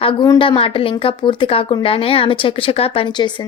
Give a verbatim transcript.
ఆ గూండా మాటలు ఇంకా పూర్తి కాకుండానే ఆమె చకచకా పనిచేసింది.